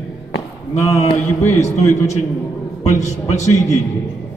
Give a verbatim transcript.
На eBay стоит очень больш, большие деньги.